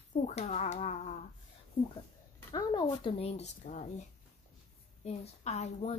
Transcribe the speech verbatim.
Fuka. Fuka. I don't know what the name of this guy is. I want